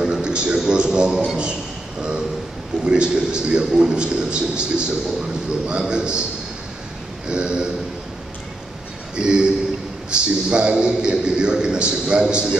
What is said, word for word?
Ο αναπτυξιακός νόμος ε, που βρίσκεται στη διαβούλευση και θα ψηφιστεί τις επόμενες εβδομάδες ε, συμβάλλει και επιδιώκει να συμβάλλει στη